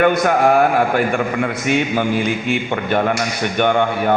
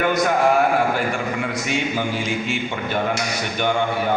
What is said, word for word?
Kewirausahaan atau entrepreneurship memiliki perjalanan sejarah yang